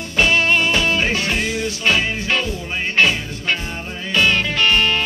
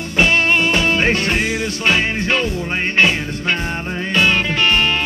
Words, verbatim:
They say this land is your land and it's my land.